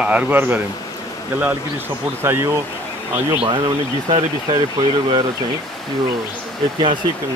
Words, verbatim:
हारगुहार गऱ्यौँ, यसलाई अलिकति सपोर्ट चाहियो। यो भएन भने बिस्तारै बिस्तारै पहिरो गएर चाहिँ यो ऐतिहासिक